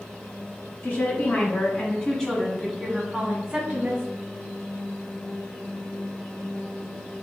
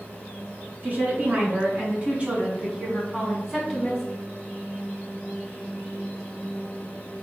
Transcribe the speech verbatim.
She shut it behind her, and the two children could hear her calling, "Septimus!"